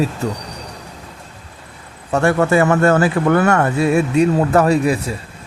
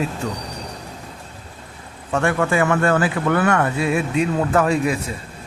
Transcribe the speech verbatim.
মৃত্যু কথায় কথায় আমাদের অনেকে বলে না যে এর দিল মুর্দা হয়ে গিয়েছে।